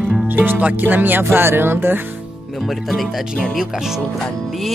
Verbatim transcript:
Gente, tô aqui na minha varanda. Meu marido tá deitadinho ali, o cachorro tá ali.